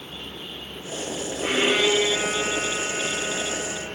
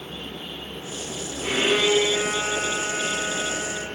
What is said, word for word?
(no speech)